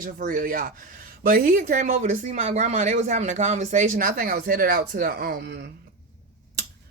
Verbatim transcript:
for real, y'all. But he came over to see my grandma. They was having a conversation. I think I was headed out to the um